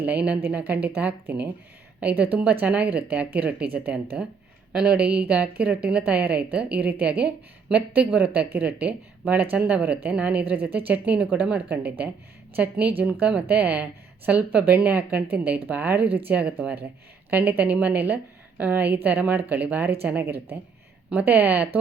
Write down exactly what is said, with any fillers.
ಇಲ್ಲ, ಇನ್ನೊಂದು ದಿನ ಖಂಡಿತ ಹಾಕ್ತೀನಿ. ಇದು ತುಂಬ ಚೆನ್ನಾಗಿರುತ್ತೆ ಅಕ್ಕಿ ರೊಟ್ಟಿ ಜೊತೆ ಅಂತ. ನೋಡಿ ಈಗ ಅಕ್ಕಿ ರೊಟ್ಟಿನ ತಯಾರಾಯಿತು. ಈ ರೀತಿಯಾಗಿ ಮೆತ್ತಗೆ ಬರುತ್ತೆ ಅಕ್ಕಿ ರೊಟ್ಟಿ, ಭಾಳ ಚೆಂದ ಬರುತ್ತೆ. ನಾನು ಇದ್ರ ಜೊತೆ ಚಟ್ನಿನೂ ಕೂಡ ಮಾಡ್ಕೊಂಡಿದ್ದೆ. ಚಟ್ನಿ ಜುನ್ಕ ಮತ್ತು ಸ್ವಲ್ಪ ಬೆಣ್ಣೆ ಹಾಕ್ಕೊಂಡು ತಿಂದೆ. ಇದು ಭಾರಿ ರುಚಿಯಾಗುತ್ತೆ ಮಾರ್ರೆ. ಖಂಡಿತ ನಿಮ್ಮನೇಲಿ ಈ ಥರ ಮಾಡ್ಕೊಳ್ಳಿ, ಭಾರಿ ಚೆನ್ನಾಗಿರುತ್ತೆ. ಮತ್ತು